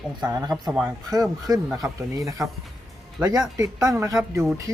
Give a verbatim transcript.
องศานะครับสว่างเพิ่มขึ้นนะครับตัวนี้นะครับระยะติดตั้งนะครับอยู่ที่